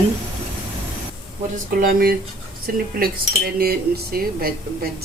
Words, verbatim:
মরিচগুলো আমি চিনি ফ্লেক্স করে নিয়ে নিচ্ছি।